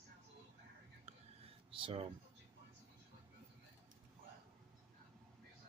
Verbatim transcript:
So